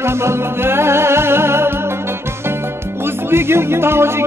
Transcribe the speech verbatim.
qamalg'am o'zbegim tojik